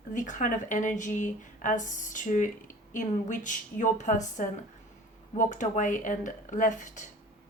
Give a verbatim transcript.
the kind of energy as to in which your person walked away and left